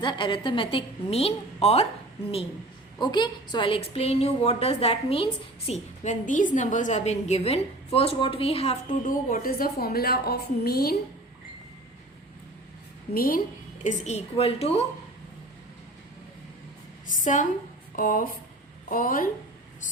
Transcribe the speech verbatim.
the arithmetic mean or mean. Okay, so I'll explain you what does that means. See, when these numbers have been given, first what we have to do, what is the formula of mean? Mean is equal to sum of all